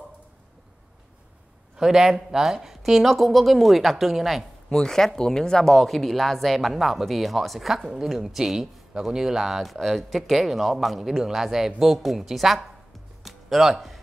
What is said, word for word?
hơi đen. Đấy, thì nó cũng có cái mùi đặc trưng như này, mùi khét của miếng da bò khi bị laser bắn vào, bởi vì họ sẽ khắc những cái đường chỉ và cũng như là uh, thiết kế của nó bằng những cái đường laser vô cùng chính xác. Được rồi,